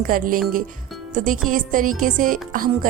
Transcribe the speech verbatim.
कर लेंगे। तो देखिए इस तरीके से हम